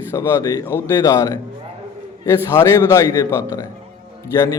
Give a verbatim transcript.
ਸਭਾ ਦੇ ਅਹੁਦੇਦਾਰ ਹੈ, ਇਹ ਸਾਰੇ ਵਧਾਈ ਦੇ ਪਾਤਰ ਹੈ। ਗਿਆਨੀ